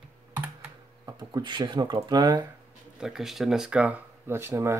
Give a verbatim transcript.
A pokud všechno klapne, tak ještě dneska začneme